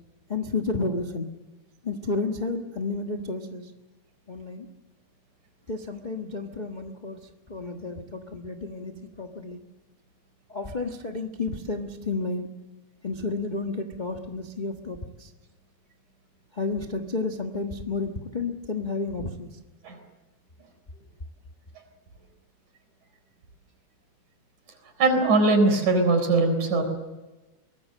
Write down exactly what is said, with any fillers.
and future progression. When students have unlimited choices online, they sometimes jump from one course to another without completing anything properly. Offline studying keeps them streamlined, ensuring they don't get lost in the sea of topics. Having structure is sometimes more important than having options. And online studying also helps. Uh,